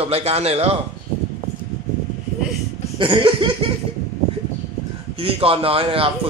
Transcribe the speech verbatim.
จบรายการหน่อยแล้วพิธีกรน้อยนะครับ